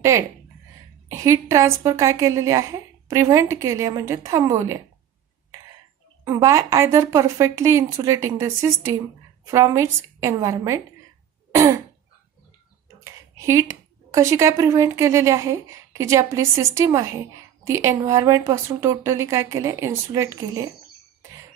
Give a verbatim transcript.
Heat transfer काय केलेली आहे, प्रिव्हेंट केली आहे म्हणजे थांबवली आहे bye either perfectly insulating the system from its environment. Heat कशी काय प्रिव्हेंट केलेली आहे की जी आपली सिस्टीम आहे ती एन्व्हायरमेंटपासून टोटली काय केले, इन्सुलेट केली आहे.